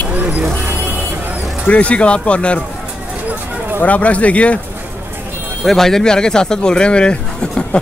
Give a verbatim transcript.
कुरैशी कबाब corner. और आप rush देखिए, अरे भाईजान भी आ रहे के साथ साथ बोल रहे हैं मेरे।